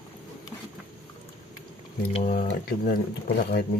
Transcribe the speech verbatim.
May mga itlog na ito pala kahit may